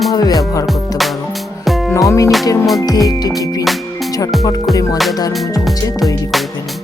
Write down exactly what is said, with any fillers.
ভাবে ব্যবহার করতে পারো। ন মিনিটের মধ্যে একটি টিফিন ঝটপট করে মজাদার মুচমুচে তৈরি করে ফেলুন।